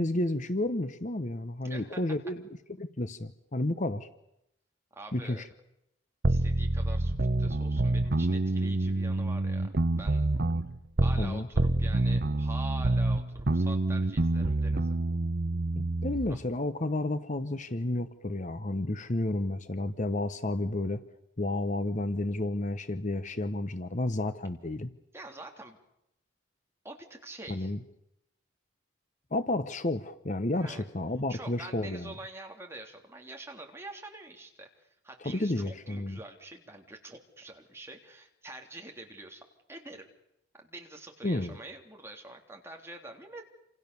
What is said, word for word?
Gez gezmişi görmüyorsun abi yani. Hani koca bir su kütlesi. Hani bu kadar. Abi bütün şey. İstediği kadar su kütlesi olsun, benim için etkileyici bir yanı var ya. Ben hala Hı. oturup yani hala oturup saatlerce izlerim denizi. Benim mesela o kadar da fazla şeyim yoktur ya. Hani düşünüyorum mesela devasa bir böyle wow abi ben deniz olmayan şehirde yaşayamamcılardan zaten değilim. Ya zaten o bir tık şey. Hani abartı şov. Yani gerçekten abartı Şov. ve Ben şov deniz yani. olan yerde de yaşadım. Yani yaşanır mı? Yaşanıyor işte. Ha Tabii ki deniz de çok mu yaşanıyor. güzel bir şey? Bence çok güzel bir şey. Tercih edebiliyorsam ederim. Yani denize sıfır Hı. yaşamayı burada yaşamaktan tercih eder miyim?